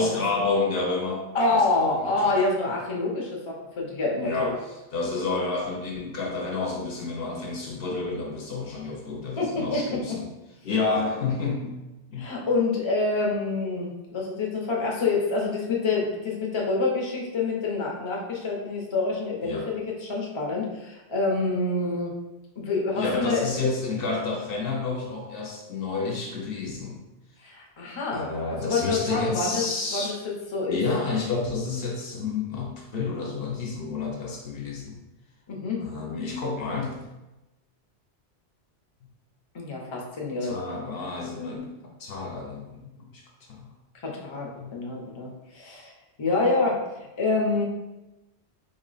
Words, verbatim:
Ausgrabungen der Römer. Oh, oh, ja, so archäologische Sachen finde ich ja immer Ja, toll. das ist auch, ja, den kann darin auch so ein bisschen, wenn du anfängst zu buddeln, dann bist du wahrscheinlich auf irgendeiner Wissen ausstoßen. Ja. Und ähm, was ist jetzt noch fragen? Achso, jetzt, also das mit der, das mit der Römergeschichte, mit dem nach, nachgestellten historischen Event Ja. finde ich jetzt schon spannend. Ähm, wie, hast Ja, du das ist eine. jetzt in Cartagena, glaube ich, auch erst neulich gewesen. Aha, Äh, also Das wollte ich gerade müsste fragen, wann das, wann das jetzt, jetzt so ist. ja, ich glaube, das ist jetzt im April oder sogar diesen Monat erst gewesen. Mhm. Ähm, ich guck mal. Ja, faszinierend. Tag, also, Tag, glaube ich, Tag. Katar, genau, oder? Ja, ja. Ähm,